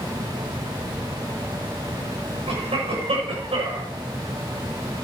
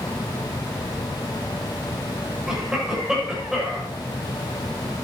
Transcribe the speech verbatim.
(no speech)